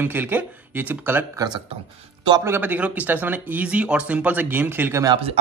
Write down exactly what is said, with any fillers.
खेल के ये चिप कलेक्ट कर सकता हूँ। तो आप लोग यहाँ पे देख रहे हो किस टाइप से मैंने इजी और सिंपल से गेम खेल के मैं आप